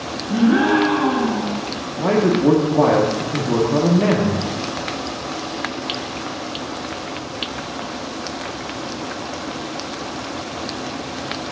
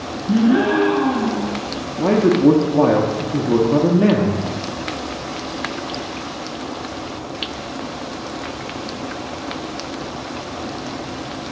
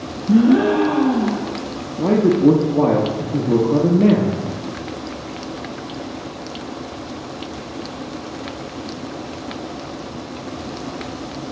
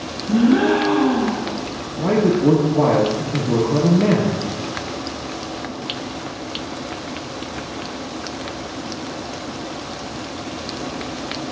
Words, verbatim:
Why is it worthwhile to work on a man?